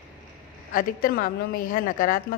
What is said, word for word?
अधिकतर मामलों में यह नकारात्मक